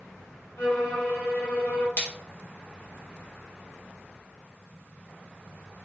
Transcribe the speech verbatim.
(no speech)